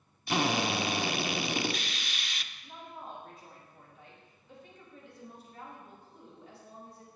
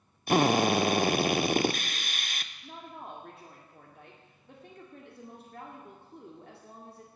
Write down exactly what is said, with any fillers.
Not at all, rejoined Thorndyke. The fingerprint is a most valuable clue as long as it